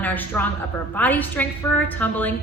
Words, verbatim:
our strong upper body strength for our tumbling,